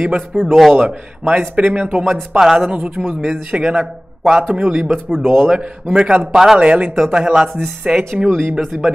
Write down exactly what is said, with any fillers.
libras por dólar, mas experimentou uma disparada nos últimos meses, chegando a quatro mil libras por dólar. No mercado paralelo, entanto, há relatos de sete mil libras libanesas